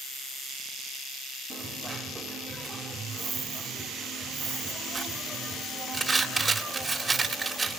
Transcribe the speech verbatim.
(no speech)